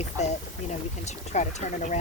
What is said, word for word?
that, you know, you can try to turn it around.